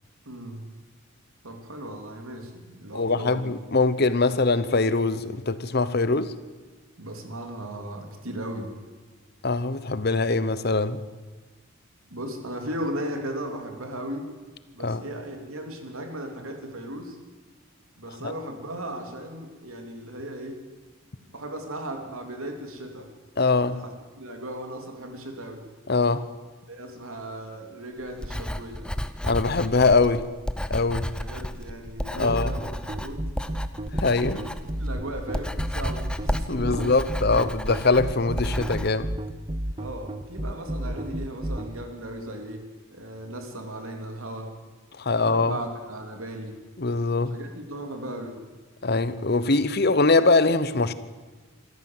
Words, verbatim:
مم. طب حلو والله، ماشي لو كده. وبحب ممكن مثلا فيروز، انت بتسمع فيروز؟ بسمعها كتير قوي. اه، بتحب لها ايه مثلا؟ بص انا في اغنيه كده بحبها قوي، بس اه. هي هي مش من اجمل الحاجات لفيروز، بس انا بحبها عشان يعني اللي هي ايه، بحب اسمعها مع بدايه الشتاء، اه. بتحسسني بالاجواء، وانا اصلا بحب الشتاء قوي. اه. هي اسمها رجعت الشتويه. انا بحبها قوي قوي. بجد يعني في وقت اه. ما بتكون ايوه. بتحسسني بالاجواء، فاهم، بتحسسها بتحسسك بالجو. بالظبط، اه، بتدخلك في مود الشتاء جامد. اه في بقى مثلا اغاني ليها مثلا جامده قوي زي ايه، آه نسم علينا الهوى، من اه. بعدك على بالي. بالظبط. الحاجات دي تحفه بقى قوي. ايوه، وفي في اغنيه بقى ليها مش مشهوره